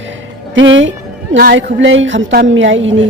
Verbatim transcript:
di ngai khublei khampam ya ini